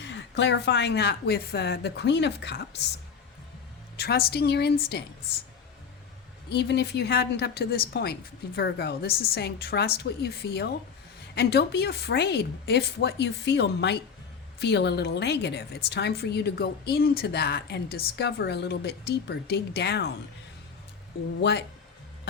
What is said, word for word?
Clarifying that with uh, the Queen of Cups, trusting your instincts. Even if you hadn't up to this point, Virgo, this is saying trust what you feel and don't be afraid if what you feel might feel a little negative. It's time for you to go into that and discover a little bit deeper, dig down what